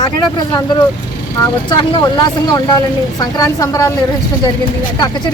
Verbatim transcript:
కాకినాడ ప్రజలందరూ ఉత్సాహంగా ఉల్లాసంగా ఉండాలని సంక్రాంతి సంబరాలు నిర్వహించడం జరిగింది. అంటే అక్క